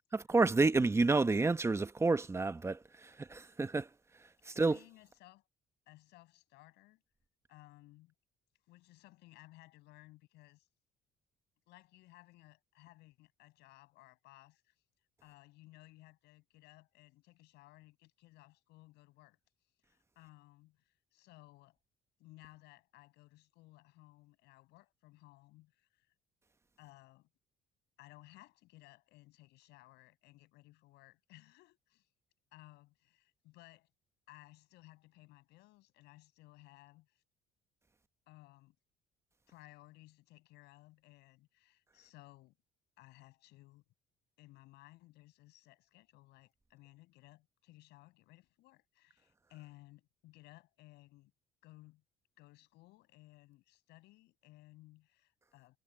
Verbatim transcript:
Of course, they. I mean, you know, the answer is of course not, but still. Being a self a self-starter, um, which is something I've had to learn because like you having a having a job or a boss, uh, you know you have to get up and take a shower and get the kids off school and go to work. Um, so now that I go to school at home and I work from home, uh, I don't have to get up and take a shower and get ready for work. um, but I still have to pay my bills and I still have um, priorities to take care of. And so I have to, in my mind, there's a set schedule like, Amanda, get up, take a shower, get ready for work, and get up and go go to school and study and uh,